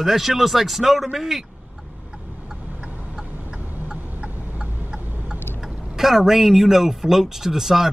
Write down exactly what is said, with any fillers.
That shit looks like snow to me. What kind of rain you know floats to the side?